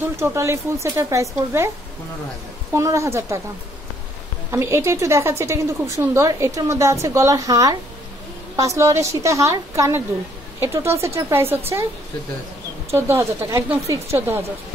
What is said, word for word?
Totally ফুল সেটের price পড়বে পনেরো হাজার টাকা। আমি এটা একটু দেখাচ্ছি, এটা কিন্তু খুব সুন্দর। এটার মধ্যে আছে গলার হার, পাঁচ লোয়ারের সীতা হার, কানের দুল। এই টোটাল সেটের প্রাইস হচ্ছে চোদ্দ হাজার টাকা, একদম ফিক্স চোদ্দ হাজার।